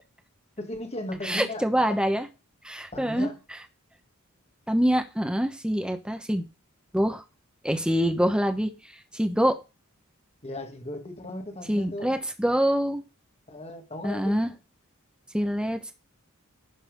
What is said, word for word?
Terus ini cenah teh coba ada ya. Heeh. Tamiya, heeh, si eta si Goh, eh si Goh lagi, si Go. Ya si Go itu kenapa itu si Let's Go. Uh, uh, si Let's